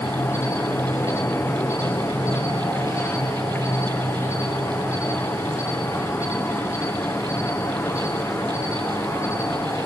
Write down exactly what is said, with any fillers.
(no speech)